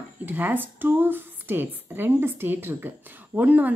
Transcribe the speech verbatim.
It has two states. ரெண்டு state இருக்கு. ஒன்னு